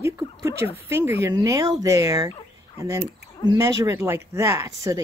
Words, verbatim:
You could put your finger, your nail there, and then measure it like that so that